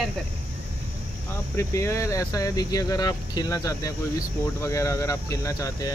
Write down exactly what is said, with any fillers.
आप प्रिपेयर ऐसा है, देखिए अगर आप खेलना चाहते हैं कोई भी स्पोर्ट वगैरह, अगर आप खेलना चाहते हैं